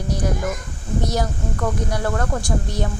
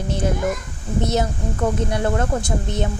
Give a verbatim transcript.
నీళ్ళల్లో బియ్యం ఇంకో గిన్నెలో కూడా కొంచెం బియ్యం